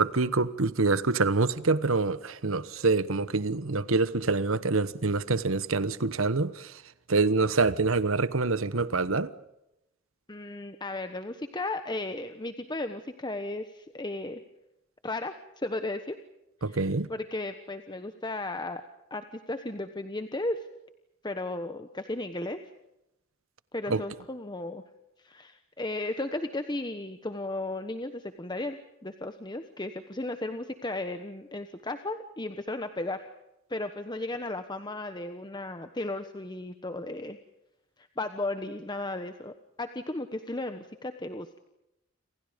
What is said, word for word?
ratico y quería escuchar música, pero no sé, como que no quiero escuchar la misma ca- las mismas canciones que ando escuchando. Entonces, no sé, ¿tienes alguna recomendación que me puedas dar? Mm, a ver, de música, eh, mi tipo de música es eh, rara, se podría decir, Ok. porque pues me gusta artistas independientes, pero casi en inglés, pero Ok. son como, eh, son casi casi como niños de secundaria de Estados Unidos que se pusieron a hacer música en, en su casa y empezaron a pegar, pero pues no llegan a la fama de una Taylor Swift o de Bad Bunny, nada de eso. ¿A ti como qué estilo de música te gusta?